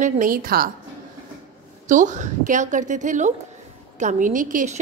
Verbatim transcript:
नहीं था तो क्या करते थे लोग, कम्युनिकेशन